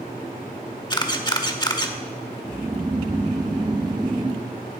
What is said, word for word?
(no speech)